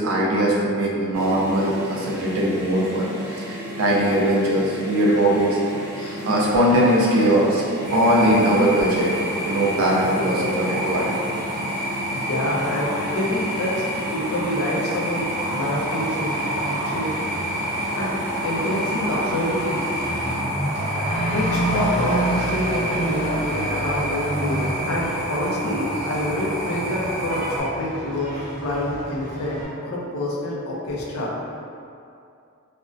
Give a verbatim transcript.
ideas to make normal hustle little more fun. Tiny adventures, weird hobbies, uh, spontaneous chaos, all in our budget. No parallel was required. Yeah, I think that's because we like some Marathis and Chicken and everything absolutely which talk honestly and honestly I would prefer for chocolate alone rather than anything for personal orchestra.